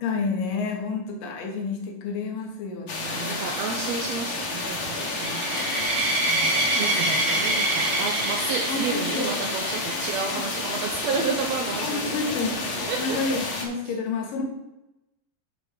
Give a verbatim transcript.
対ね、ほんと大事にしてくれますよね。だから安心しますよね、なんか。ですね。あ、まっすぐ見るとまたこうちょっと違う話がまた伝わるところもありますけど、まあその